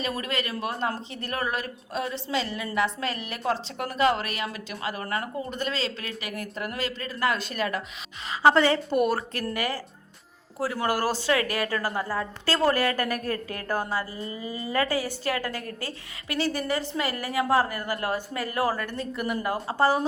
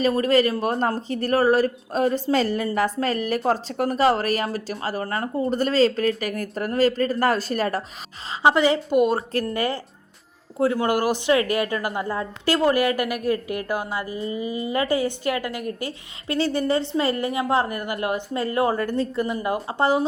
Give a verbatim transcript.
എല്ലാം കൂടി വരുമ്പോൾ നമുക്ക് ഇതിലുള്ളൊരു ഒരു സ്മെല്ലുണ്ട്. ആ സ്മെല്ല് കുറച്ചൊക്കെ ഒന്ന് കവർ ചെയ്യാൻ പറ്റും. അതുകൊണ്ടാണ് കൂടുതൽ വേപ്പില ഇട്ടേക്കുന്നത്. ഇത്രയൊന്നും വേപ്പില ഇടേണ്ട ആവശ്യമില്ല കേട്ടോ. അപ്പോൾ അതേ പോർക്കിൻ്റെ കുരുമുളക് റോസ്റ്റ് റെഡി ആയിട്ടുണ്ടോ. നല്ല അടിപൊളിയായിട്ട് തന്നെ കിട്ടി കേട്ടോ. നല്ല ടേസ്റ്റി ആയിട്ട് തന്നെ കിട്ടി. പിന്നെ ഇതിൻ്റെ ഒരു സ്മെല്ല് ഞാൻ പറഞ്ഞിരുന്നല്ലോ, സ്മെല്ല് ഓൾറെഡി നിൽക്കുന്നുണ്ടാവും. അപ്പോൾ അതൊന്ന്